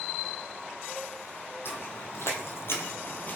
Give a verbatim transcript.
(no speech)